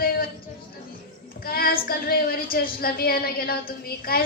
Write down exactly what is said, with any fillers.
काय आजकाल रविवारी चर्चला बियाणं गेला तुम्ही काय